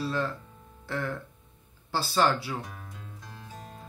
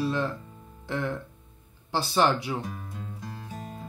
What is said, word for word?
il eh, passaggio